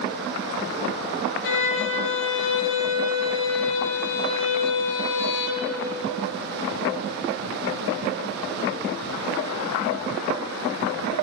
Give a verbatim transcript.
(no speech)